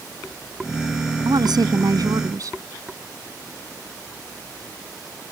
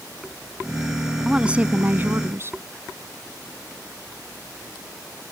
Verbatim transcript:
I want to see if the majority